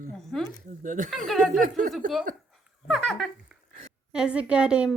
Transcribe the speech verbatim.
እንግዲህ እዚህ ጋር